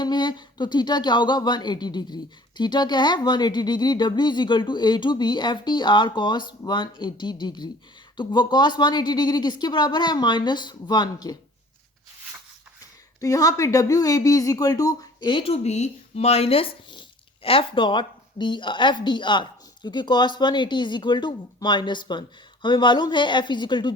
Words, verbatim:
में है तो थीटा क्या होगा एक सौ अस्सी डिग्री। थीटा क्या है एक सौ अस्सी degree. W is equal to A to be F T R cos एक सौ अस्सी डिग्री। तो कॉस एक सौ अस्सी डिग्री किसके बराबर है माइनस वन के। तो यहाँ पे W A B is equal to A to be minus F dot D F D R, क्योंकि कॉस एक सौ अस्सी is equal to minus one. हमें मालूम है एफ इज इक्वल टू